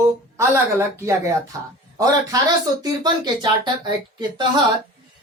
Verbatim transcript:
अलग अलग किया गया था और अठारह सौ तिरपन के चार्टर एक्ट के तहत